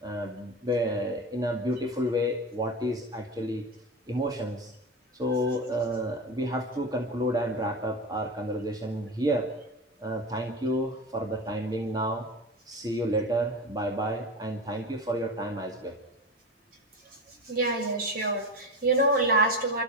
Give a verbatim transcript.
uh, be- in a beautiful way what is actually emotions. So uh, we have to conclude and wrap up our conversation here. Uh, thank you for the time being now. See you later. Bye bye. And thank you for your time as well. Yeah, yeah, sure. You know, last word